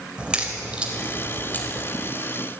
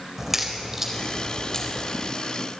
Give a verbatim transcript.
(no speech)